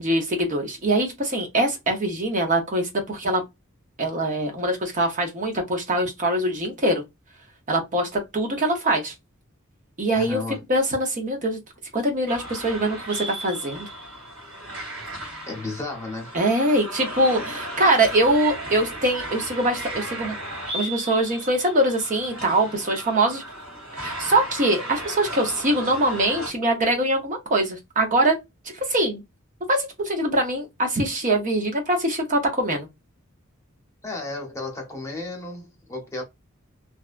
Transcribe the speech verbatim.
de seguidores. E aí, tipo assim, essa, a Virgínia, ela é conhecida porque ela, ela é, uma das coisas que ela faz muito é postar os stories o dia inteiro. Ela posta tudo que ela faz. E aí eu fico Caramba, pensando assim, meu Deus, cinquenta milhões de pessoas vendo o que você tá fazendo. é bizarro, né? É, e tipo, cara, eu eu tenho, eu sigo bastante, eu sigo umas pessoas influenciadoras assim e tal, pessoas famosas. Só que as pessoas que eu sigo normalmente me agregam em alguma coisa. Agora, tipo assim, não faz muito sentido pra mim assistir a Virgínia pra assistir o que ela tá comendo. É, é o que ela tá comendo, o que ela